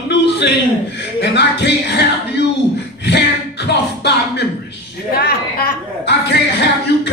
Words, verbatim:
Loosing, and I can't have you handcuffed by memories. I can't have you